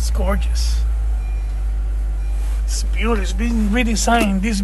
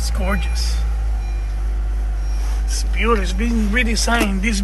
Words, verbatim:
It's gorgeous. It's beautiful. It's been redesigned. This